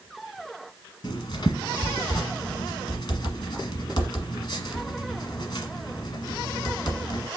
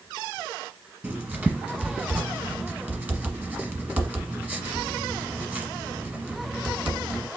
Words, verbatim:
(no speech)